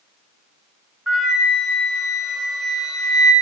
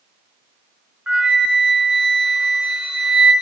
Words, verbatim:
(no speech)